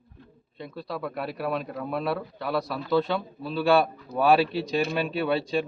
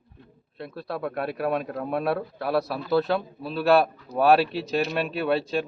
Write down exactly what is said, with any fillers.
శంకుస్థాపన కార్యక్రమానికి రమ్మన్నారు. చాలా సంతోషం. ముందుగా వారికి, చైర్మన్కి, వైస్ చైర్మన్